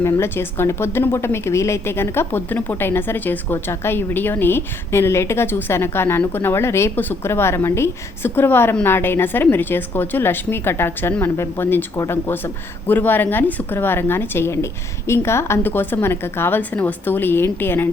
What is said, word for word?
సమయంలో చేసుకోండి. పొద్దున పూట మీకు వీలైతే కనుక పొద్దున పూట అయినా సరే చేసుకోవచ్చు. అక్క ఈ వీడియోని నేను లేటుగా చూశానక్క అని అనుకున్న వాళ్ళు రేపు శుక్రవారం అండి, శుక్రవారం నాడైనా సరే మీరు చేసుకోవచ్చు. లక్ష్మీ కటాక్షాన్ని మనం పెంపొందించుకోవడం కోసం గురువారం కానీ శుక్రవారం కానీ చేయండి. ఇంకా అందుకోసం మనకు కావాల్సిన వస్తువులు ఏంటి అని